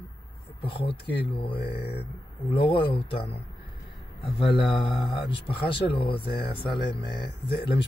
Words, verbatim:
פחות כאילו, הוא לא רואה אותנו. אבל המשפחה שלו, זה עשה להם, זה, למשפחה